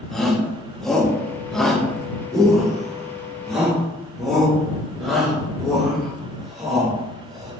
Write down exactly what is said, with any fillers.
(no speech)